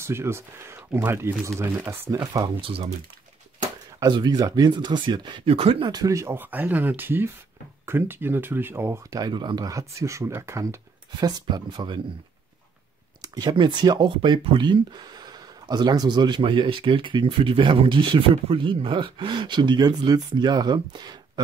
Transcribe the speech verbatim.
ist, um halt eben so seine ersten Erfahrungen zu sammeln. Also wie gesagt, wen es interessiert. Ihr könnt natürlich auch alternativ, könnt ihr natürlich auch, der ein oder andere hat es hier schon erkannt, Festplatten verwenden. Ich habe mir jetzt hier auch bei Polin, also langsam soll ich mal hier echt Geld kriegen für die Werbung, die ich hier für Polin mache, schon die ganzen letzten Jahre.